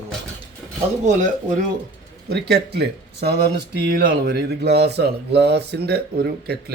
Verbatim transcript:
അതുപോലെ ഒരു ഒരു കെറ്റിൽ സാധാരണ സ്റ്റീലാണ് വരിക, ഇത് ഗ്ലാസ്സാണ്, ഗ്ലാസിൻ്റെ ഒരു കെറ്റിൽ